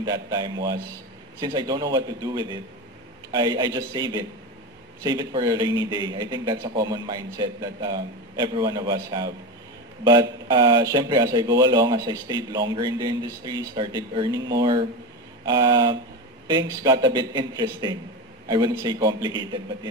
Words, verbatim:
that time was, since I don't know what to do with it, I, I just save it. Save it for a rainy day. I think that's a common mindset that um, every one of us have. But uh, syempre, as I go along, as I stayed longer in the industry, started earning more, uh, things got a bit interesting. I wouldn't say complicated, but